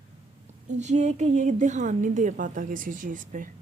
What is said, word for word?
ये कि ये ध्यान नहीं दे पाता किसी चीज़ पे।